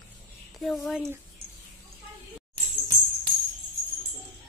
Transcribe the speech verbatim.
The one.